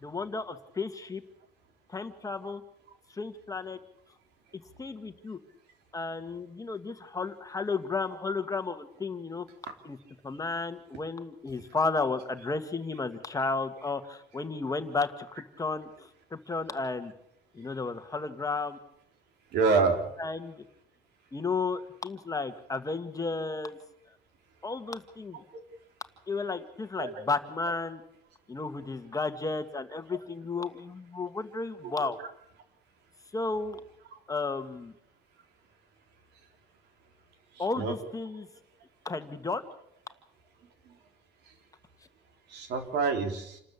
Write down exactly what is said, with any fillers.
The wonder of spaceship, time travel, strange planet, it stayed with you. And you know this hol- hologram, hologram of a thing, you know, in Superman when his father was addressing him as a child, or when he went back to Krypton, Krypton, and you know there was a hologram, Yeah. and you know things like Avengers, all those things. They were like things like Batman, you know, with his gadgets and everything. We were, we were wondering, wow. So um, all these So things can be done. sci-fi is